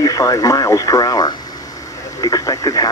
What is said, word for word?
five miles per hour. Expected